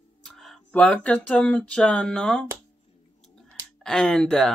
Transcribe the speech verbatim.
Welcome to my channel, and uh,